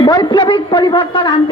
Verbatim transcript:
বৈপ্লবিক পরিবর্তন আনতে